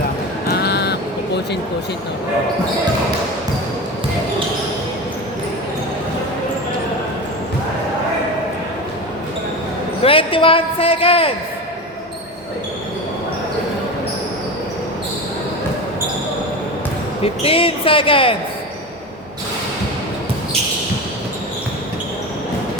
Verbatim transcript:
Ah, pusin-pusin no. twenty-one seconds. fifteen seconds.